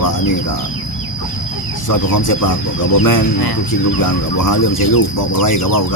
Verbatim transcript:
อันนี้ก็ซอยประคองเสียปากบอกกับบ่แม่นทุกสิ่งทุกอย่างกับบ่หาเรื่องใส่ลูกบอกอะไรกับว่า